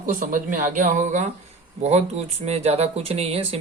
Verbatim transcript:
आपको समझ में आ गया होगा। बहुत उसमें ज्यादा कुछ नहीं है।